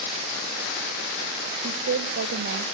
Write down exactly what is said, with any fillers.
He stood like a man